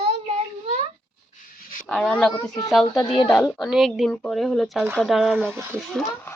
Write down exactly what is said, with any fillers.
আর রান্না করতেছি চালতা দিয়ে ডাল। অনেক দিন পরে হলো চালতা ডাল রান্না করতেছি।